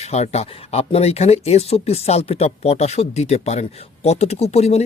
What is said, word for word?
সারটা আপনারা এখানে S O P sulphate of পটাশও দিতে পারেন। কতটুকু পরিমাণে?